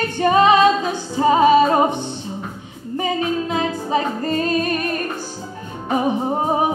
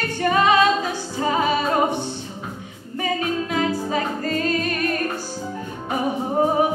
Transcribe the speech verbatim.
At the start of so many nights like this, oh.